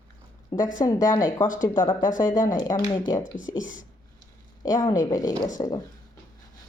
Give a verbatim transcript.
দেখছেন দেয় নাই, কষ্টিপ দ্বারা পেঁচাই দেয় নাই, এমনি দিয়ে দিয়েছি। ইস এখন এই বেরিয়ে গেছে গো।